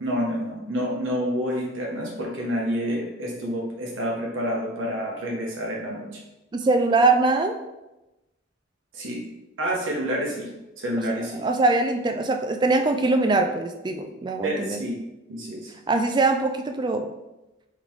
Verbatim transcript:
No, no, no, no, no hubo linternas porque nadie estuvo estaba preparado para regresar en la noche. ¿Celular, nada? Sí. Ah, celulares sí, O sea, celulares sí. o sea, había linterna, o sea, tenían con qué iluminar, pues, digo, me hago Eh, entender. sí, sí, sí. Así sea un poquito, pero